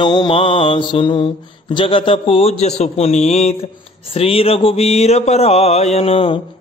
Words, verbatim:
मां सुनु जगत पूज्य सुपुनीत श्री रघुवीर परायन।